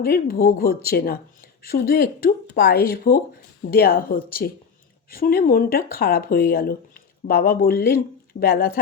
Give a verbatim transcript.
ঠাকুরের ভোগ হচ্ছে না, শুধু একটু পায়েস ভোগ দেওয়া হচ্ছে। শুনে মনটা খারাপ হয়ে গেল। বাবা বললেন বেলা